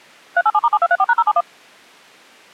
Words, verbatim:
(no speech)